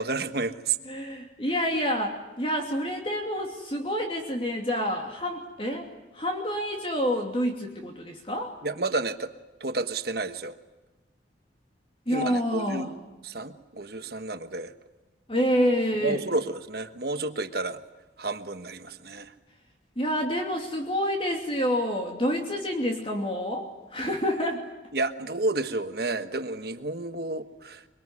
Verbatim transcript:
わかると思います。いやいや、いや、それでもすごいですね。じゃあ、半、え半分以上ドイツってことですか？いや、まだね、た到達してないですよ。いや今ね、ー、ごじゅうさん、ごじゅうさんなので、もうそろそろですね。もうちょっといたら半分になりますね。いや、でもすごいですよ。ドイツ人ですか、もう？いや、どうでしょうね。でも日本語